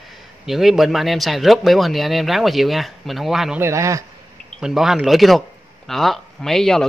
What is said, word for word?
Những cái bệnh mà anh em xài rớt bể màn hình thì anh em ráng mà chịu nha, mình không có hành vấn đề đấy ha, mình bảo hành lỗi kỹ thuật đó, máy do lỗi